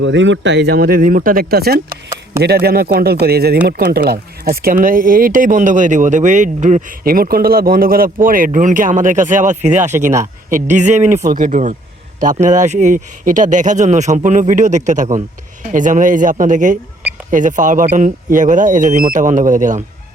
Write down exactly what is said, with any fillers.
রিমোটটা এই যে আমাদের রিমোটটা দেখতেছেন, যেটা দিয়ে আমরা কন্ট্রোল করি, এই যে রিমোট কন্ট্রোলার। আজকে আমরা এইটাই বন্ধ করে দিব। দেখবো এই রিমোট কন্ট্রোলার বন্ধ করার পরে ড্রোনকে আমাদের কাছে আবার ফিরে আসে কিনা, এই ডিজে মিনি ফোর কে ড্রোন। তো আপনারা এই এটা দেখার জন্য সম্পূর্ণ ভিডিও দেখতে থাকুন। এই যে আমরা এই যে আপনাদেরকে এই যে পাওয়ার বাটন ইয়ে করা, এই যে রিমোটটা বন্ধ করে দিলাম।